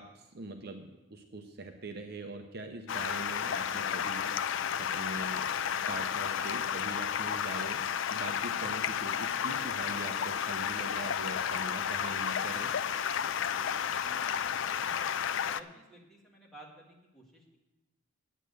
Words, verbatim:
आप मतलब उसको सहते रहे और क्या इस बारे में आपने कभी अपने पार्टनर से कभी अपनी बात बातचीत करने की कोशिश की कि हाँ, ये आपको अच्छा नहीं लग रहा है, ऐसा ना कहें, ना करें? हालाँकि इस व्यक्ति से मैंने बात करने की कोशिश की।